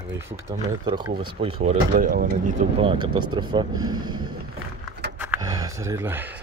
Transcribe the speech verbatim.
Výfuk tam je trochu ve spojích odezlej, ale není to úplná katastrofa. Tadyhle